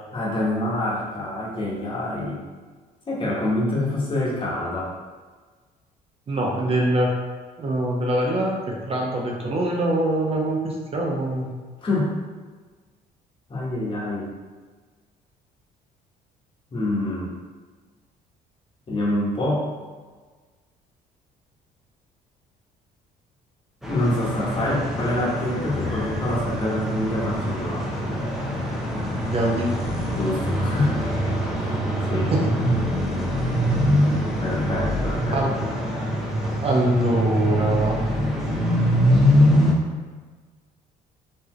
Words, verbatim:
Ah, Danimarca, ai ai ai. Sai che ero convinto che fosse del Canada. No, del, eh, della Danimarca che Trump ha detto noi la, la conquistiamo. Ai ai ai. Mm, vediamo un po'. Non so se la sai, qual è l'architetto che ha prodotto la Sagrada Famiglia a Barcellona? Gaudì. Giusto. Sì, perfetto, Ah, perfetto. allora.